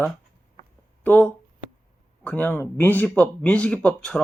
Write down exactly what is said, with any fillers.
또 그냥 민식법, 민식이법처럼